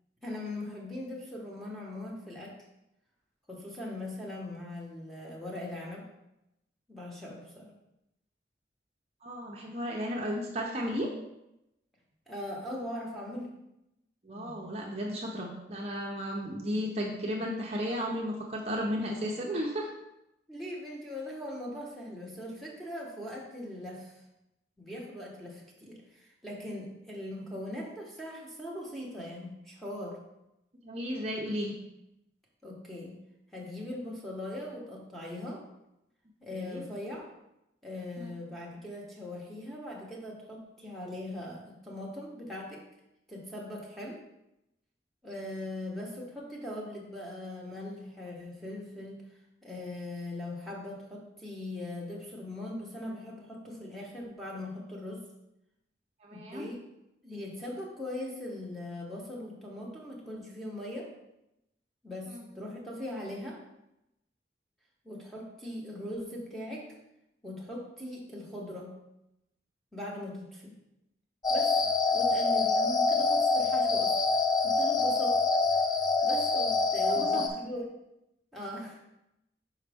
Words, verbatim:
انا من محبين دبس الرمان عموما في الاكل، خصوصا مثلا مع ال- ورق العنب، بعشقه بصراحه. اه بحب ورق العنب قوي. انت بتعرفي تعمليه؟ اه اه بعرف اعمله. واو، لا بجد شاطره. ده انا ما دي تجربه انتحاريه، عمري ما فكرت اقرب منها اساسا. ليه يا بنتي؟ والله هو الموضوع سهل، بس هو الفكره في وقت اللف، بياخد وقت لف كتير، لكن المكونات نفسها حاساها بسيطه يعني مش حوار. بتعمليه ازاي؟ قولي لي. اوكي، هتجيبي البصلايه وتقطعيها آه، اوكي. رفيع. آه، مم. بعد كده تشوحيها، بعد كده تحطي عليها الطماطم بتاعتك تتسبك حلو. آه، بس وتحطي توابلك بقى، ملح، فلفل. آه، لو حابة تحطي آه، دبس رمان، بس أنا بحب أحطه في الآخر بعد ما أحط الرز. تمام. اوكي، يتسبك كويس البصل والطماطم، ما تكونش فيهم مية، بس مم. تروحي طافية عليها، وتحطي الرز بتاعك، وتحطي الخضرة بعد ما تطفي، بس وتقلبيهم كده، خلصت الحشو اصلا، منتهى البساطة. بس وت... اه بساطه. وبتجيبي اه